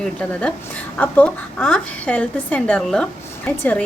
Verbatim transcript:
കിട്ടുന്നത്. അപ്പോൾ ആ ഹെൽത്ത് സെൻറ്ററിൽ ചെറിയ